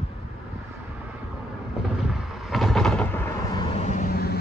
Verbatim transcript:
(no speech)